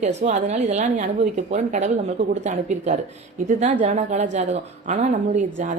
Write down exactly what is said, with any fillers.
So அதனால் இதெல்லாம் நீ அனுபவிக்க போகிறேன்னு கடவுள் நம்மளுக்கு கொடுத்து அனுப்பியிருக்காரு. இதுதான் ஜனனகால ஜாதகம். ஆனால் நம்மளுடைய ஜாதகம்